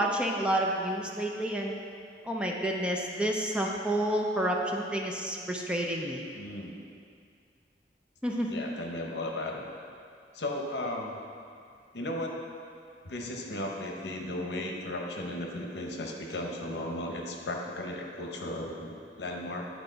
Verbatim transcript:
Watching a lot of news lately, and oh my goodness, this uh, whole corruption thing is frustrating Mm. me. Yeah, tell me all about it. So, um, you know what pisses me off lately? The way corruption in the Philippines has become so normal. It's practically a cultural landmark.